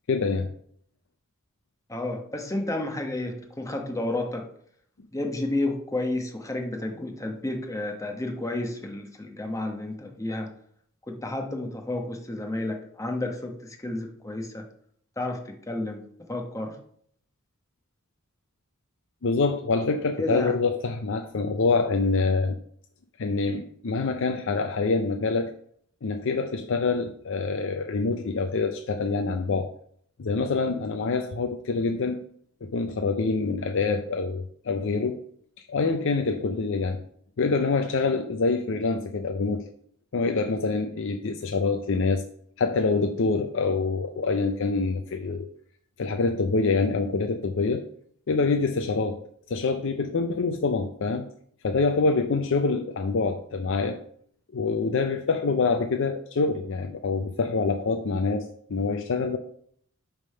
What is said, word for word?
كده يعني. اه بس انت اهم حاجه ايه، تكون خدت دوراتك، جايب جي بي كويس، وخارج بتج- تدبير آه، تقدير كويس في ال- في الجامعه اللي انت فيها، كنت حد متفوق وسط زمايلك، عندك سوفت سكيلز كويسه، تعرف تتكلم تفكر بالظبط. وعلى فكرة كنت كده عايز يعني. برضه أفتح معاك في موضوع إن إن مهما كان حر- حاليا مجالك، إنك تقدر تشتغل ريموتلي أو تقدر تشتغل يعني عن بعد. زي مثلا أنا معايا صحاب كتير جدا بيكونوا متخرجين من آداب أو أو غيره، أيا كانت الكلية يعني، بيقدر إن هو يشتغل زي فريلانس كده أو ريموتلي. هو يقدر مثلا يدي استشارات لناس، حتى لو دكتور أو أو أيا كان في ال- في الحاجات الطبية يعني أو الكليات الطبية، يقدر يدي استشارات. الاستشارات دي بتكون بفلوس طبعا، فاهم؟ فده يعتبر بيكون شغل عن بعد معايا، و- وده بيفتح له بعد كده شغل يعني، او بيفتح له علاقات مع ناس ان هو يشتغل.